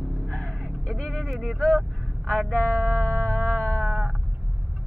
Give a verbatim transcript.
Jadi di sini tuh ada